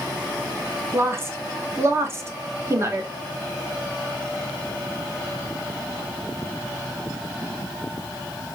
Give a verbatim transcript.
Lost, lost, he muttered.